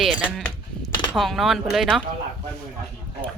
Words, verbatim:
เดชนั้นห้องนอนเพิ่นเลยเนาะ